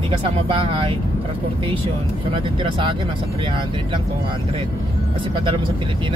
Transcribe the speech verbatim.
Di kasama bahay, transportation. So natitira sa akin, nasa three hundred lang, two hundred. Kasi padala mo sa Pilipinas.